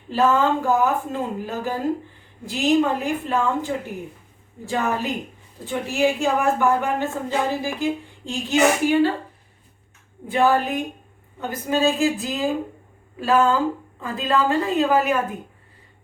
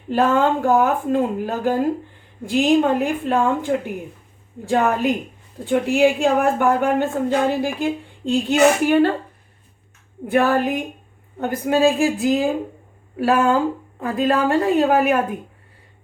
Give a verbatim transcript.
लाम गाफ नून लगन, जीम अलिफ लाम छोटी है जाली। तो छोटी है की आवाज़ बार बार मैं समझा रही हूँ, देखिए ई की होती है ना जाली। अब इसमें देखिए जीम लाम आधी लाम है ना, ये वाली आधी